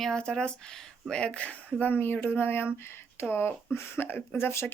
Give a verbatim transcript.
Ja teraz, bo jak z wami rozmawiam, to zawsze